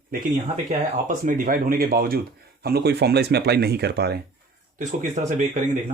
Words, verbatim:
लेकिन यहाँ पे क्या है, आपस में डिवाइड होने के बावजूद हम लोग कोई फॉर्मूला इसमें अप्लाई नहीं कर पा रहे हैं। तो इसको किस तरह से ब्रेक करेंगे देखना।